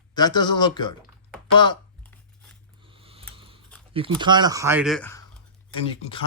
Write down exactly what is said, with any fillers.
That doesn't look good. But you can kind of hide it, and you can kind